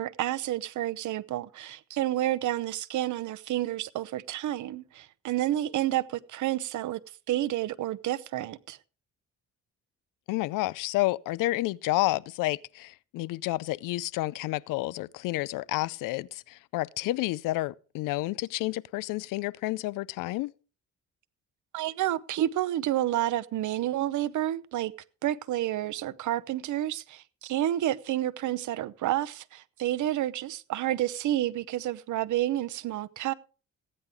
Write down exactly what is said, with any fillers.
or acids, for example, can wear down the skin on their fingers over time, and then they end up with prints that look faded or different. Oh my gosh. So, are there any jobs, like maybe jobs that use strong chemicals or cleaners or acids or activities that are known to change a person's fingerprints over time? I know people who do a lot of manual labor, like bricklayers or carpenters, can get fingerprints that are rough, faded, or just hard to see because of rubbing and small cuts.